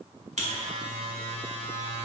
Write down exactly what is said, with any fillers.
(no speech)